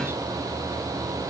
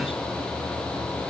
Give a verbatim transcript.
(no speech)